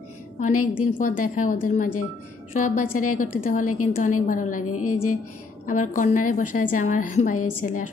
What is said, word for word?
অনেক দিন পর দেখা ওদের মাঝে, সব বাচ্চারা একত্রিত হলে কিন্তু অনেক ভালো লাগে। এই যে আবার কর্নারে বসে আছে আমার ভাইয়ের ছেলে।